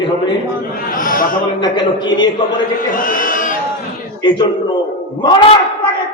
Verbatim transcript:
হবে কথা বলেন না কেন? কি নিয়ে কবরে যেতে হবে? এই জন্য মরার